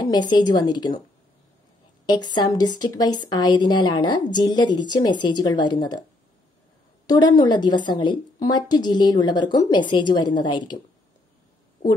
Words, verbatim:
Message വന്നിരിക്കുന്നു. Exam district vice ആയതിനാലാണ് ജില്ല തിരിച്ച് മെസ്സേജുകൾ വരുന്നത്. തുടർന്നുള്ള ദിവസങ്ങളിൽ മറ്റു ജില്ലയിലുള്ളവർക്കും മെസ്സേജ് വരുന്നതായിരിക്കും.